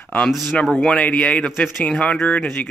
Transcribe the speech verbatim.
Um, this is number one eighty-eight of fifteen hundred. As you can